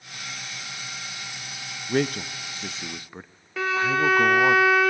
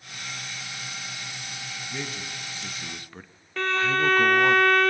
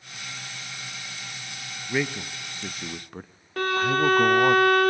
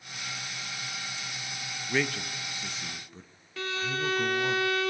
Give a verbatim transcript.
Rachel, Sissy whispered, I will go on.